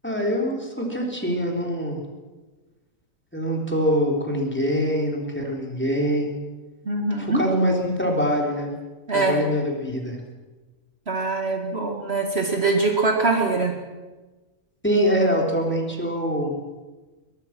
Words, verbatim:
Ah, eu sou quietinho, eu não, eu não tô com ninguém, não quero ninguém. Tô focado Uhum. mais no trabalho, né? Trabalhando É, a vida. ah, é bom, né? Você se dedicou à carreira. Sim, é, atualmente eu